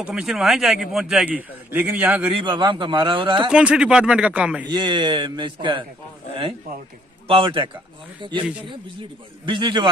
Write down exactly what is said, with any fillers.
Commission वहाँ जाएगी, पहुँच जाएगी, लेकिन यहाँ गरीब आवाम का मारा हो रहा है। तो कौन से डिपार्टमेंट का काम है ये? इसका पावर टेक का, ये बिजली डिपार्टमेंट।